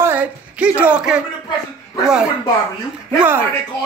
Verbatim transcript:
Go ahead. Keep talking. Pressure right. wouldn't bother you. That's right. Why they call